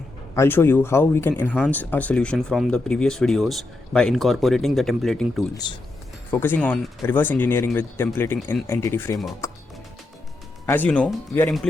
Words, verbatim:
I'll show you how we can enhance our solution from the previous videos by incorporating the templating tools, focusing on reverse engineering with templating in Entity Framework. As you know, we are implementing